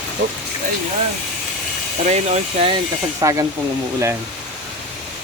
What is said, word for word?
Oops, ayun. Rain or shine, kasagsagan pong umuulan.